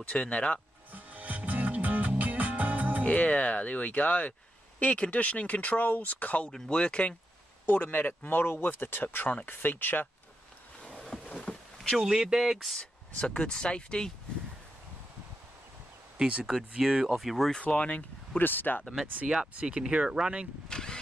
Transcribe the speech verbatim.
We'll turn that up. Yeah, there we go. Air conditioning controls, cold and working. Automatic model with the Tiptronic feature. Dual airbags, so good safety. There's a good view of your roof lining. We'll just start the Mitzi up so you can hear it running.